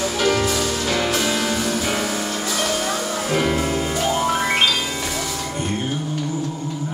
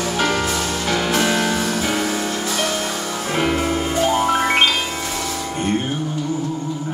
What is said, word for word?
(no speech)